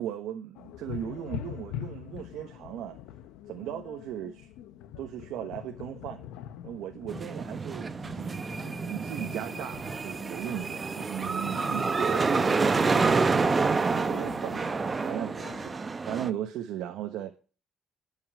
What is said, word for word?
我我这个游泳用我用用时间长了，怎么着都是都是需要来回更换。我我建议还是自己家下用的。完了以后试试，然后再